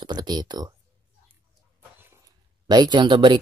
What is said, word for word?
Seperti itu. Baik, contoh berikutnya.